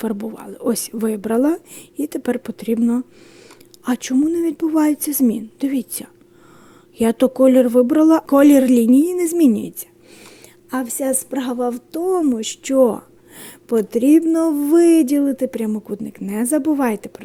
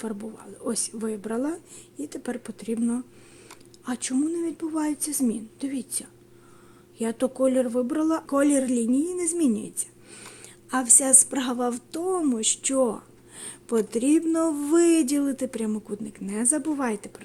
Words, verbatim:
фарбували. Ось вибрала, і тепер потрібно... А чому не відбувається змін? Дивіться, я то колір вибрала, колір лінії не змінюється. А вся справа в тому, що потрібно виділити прямокутник. Не забувайте про